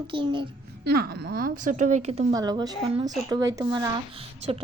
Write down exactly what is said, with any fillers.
কিনে না মা, ছোটো ভাইকে তুমি ভালোবাসবো না? ছোটো ভাই তোমার ছোটো